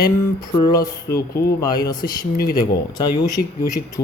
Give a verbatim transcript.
엠 플러스 구 마이너스 십육이 되고 자 요식 요식 두